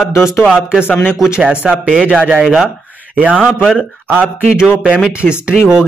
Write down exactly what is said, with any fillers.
अब दोस्तों आपके सामने कुछ ऐसा पेज आ जाएगा। यहाँ पर आपकी जो पेमेंट हिस्ट्री होगी